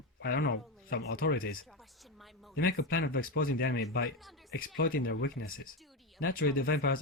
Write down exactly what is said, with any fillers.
I don't know, some authorities. They make a plan of exposing the enemy by exploiting their weaknesses. Naturally, the vampires